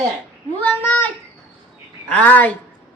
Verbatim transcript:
Buang naik. Ai.